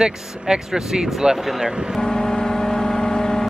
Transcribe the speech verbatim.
Six extra seats left in there.